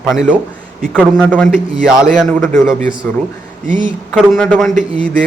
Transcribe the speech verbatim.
పనిలో ఇక్కడ ఉన్నటువంటి ఈ ఆలయాన్ని కూడా డెవలప్ చేస్తారు. ఈ ఇక్కడ ఉన్నటువంటి ఈ